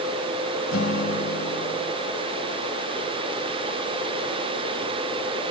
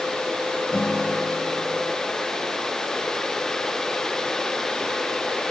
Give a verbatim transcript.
(no speech)